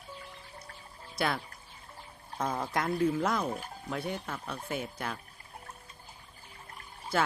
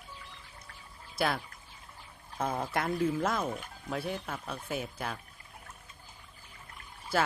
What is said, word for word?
จากการดื่มเหล้าไม่ใช่ตับอักเสบจาก